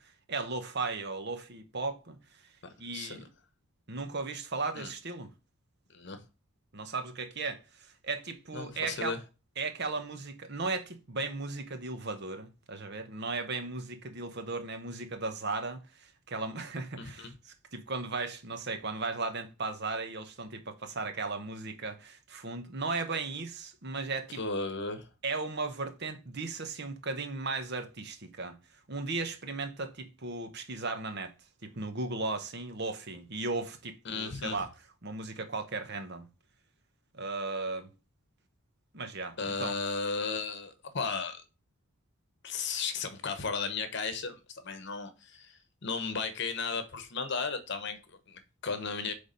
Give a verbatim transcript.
É lo-fi ou lofi pop. Pá, E sei nunca ouviste falar desse Hum, estilo? não, Não sabes o que é que é? É não, tipo, não é faço aquela, ideia. é aquela música, não é tipo bem música de elevador, estás a ver? Não é bem música de elevador, nem é música da Zara, aquela Uhum. tipo quando vais, não sei, quando vais lá dentro para a Zara e eles estão tipo a passar aquela música de fundo. Não é bem isso, mas é tipo, Estou a ver. é uma vertente disso assim um bocadinho mais artística. Um dia experimenta tipo pesquisar na net, tipo no Google ou assim, Lofi, e ouve tipo, sei Uhum. lá, uma música qualquer random. Ah, mas já, então. Ah, opá, acho que isso é um bocado fora da minha caixa, mas também não, não me vai cair nada por experimentar. Também, quando na minha